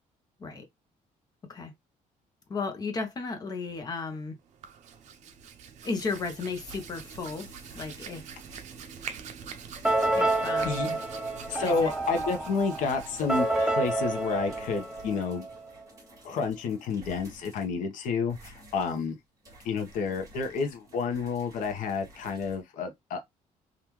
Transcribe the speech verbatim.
Right. Okay. Well, you definitely, um is your resume super full? Like, if if, um Ye- So I've definitely got some places where I could, you know, crunch and condense if I needed to. Um, you know, there there is one role that I had kind of a, a